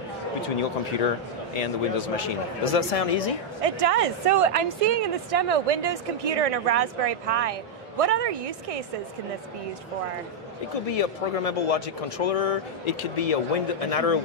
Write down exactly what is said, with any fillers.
between your computer and the Windows machine. Does that sound easy? It does. So I'm seeing in this demo Windows computer and a Raspberry Pi. What other use cases can this be used for? It could be a programmable logic controller. It could be a wind- another